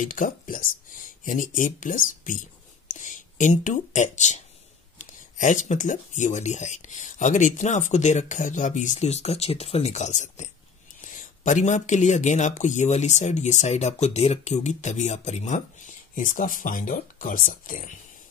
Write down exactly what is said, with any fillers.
Side का plus यानी ए plus B into H. H मतलब ये वाली हाइट। अगर इतना आपको दे रखा है तो आप इजिली उसका क्षेत्रफल निकाल सकते हैं। परिमाप के लिए अगेन आपको ये वाली साइड, ये साइड आपको दे रखी होगी, तभी आप परिमाप इसका फाइंड आउट कर सकते हैं।